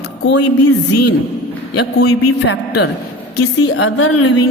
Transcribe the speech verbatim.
कोई भी जीन या कोई भी फैक्टर किसी अदर लिविंग